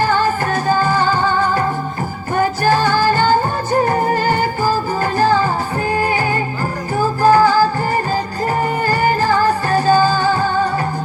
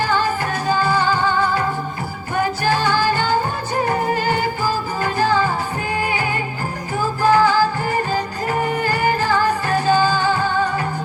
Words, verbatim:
(no speech)